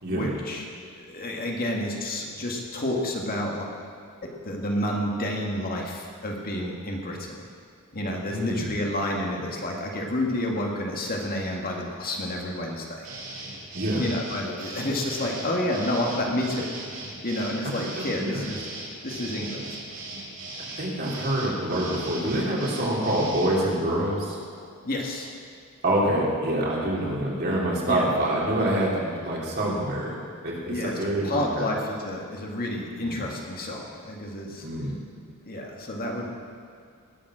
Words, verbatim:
Yeah. which a- again is just talks about like, the, the mundane life of being in Britain. You know, there's literally a line in it that's like, I get rudely awoken at seven a m by the dustman every Wednesday. You Yeah. know, and and it's just like, oh yeah, no, that me too. You know, and it's like, yeah, this is this is England. I think I've heard of Blur before. Do they have a song called Boys and Girls? Yes. Okay, yeah, I do know them. They're in my Yeah. Spotify. I knew I had them like somewhere. It, it's a Yes. very Park Life is a is a really interesting song because it's mm. yeah. So that would